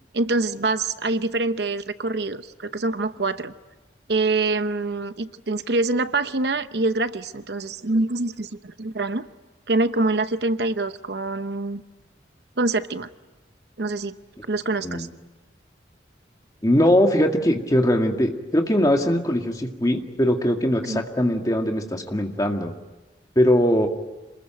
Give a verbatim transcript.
Entonces vas, hay diferentes recorridos, creo que son como cuatro. Em, y tú te inscribes en la página y es gratis. Entonces, lo único sí es que es súper temprano, que no hay como en la setenta y dos con, con séptima. No sé si los conozcas. Mm. No, fíjate que, que realmente, creo que una vez en el colegio sí fui, pero creo que no exactamente a donde me estás comentando. Pero